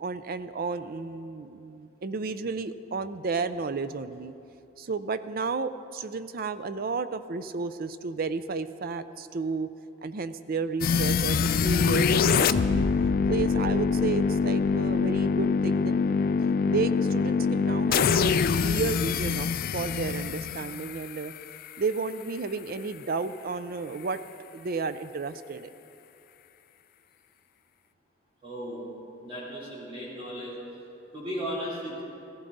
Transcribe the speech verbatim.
on and on mm, individually on their knowledge only. So but now students have a lot of resources to verify facts, to enhance their research or to create. So yes, I would say it's like a very good thing that they students can now have a clear vision of for their understanding, and uh, they won't be having any doubt on uh, what they are interested in. Oh, that was a great knowledge. To be honest with